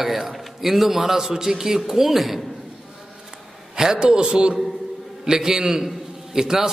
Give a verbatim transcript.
गया। इंदु महाराज सोचे कि कौन है है तो असुर, लेकिन इतना